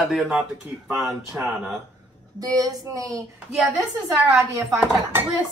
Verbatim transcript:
Idea not to keep Fine China. Disney. Yeah, this is our idea of Fine China. Listen.